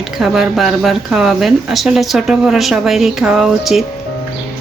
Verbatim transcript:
খাবার বারবার খাওয়াবেন। আসলে ছোট বড় সবাইরই খাওয়া উচিত।